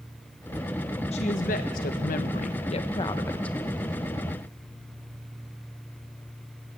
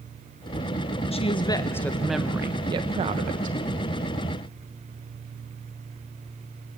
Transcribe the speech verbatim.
She is vexed at the memory, yet proud of it.